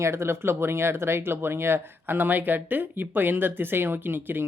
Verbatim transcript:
அடுத்து லெஃப்ட்டில் போகிறீங்க, அடுத்து ரைட்டில் போகிறீங்க, அந்த மாதிரி கேட்டு இப்போ எந்த திசையை நோக்கி நிற்கிறீங்க